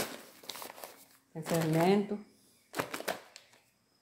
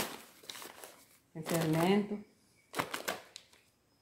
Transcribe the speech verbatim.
el fermento.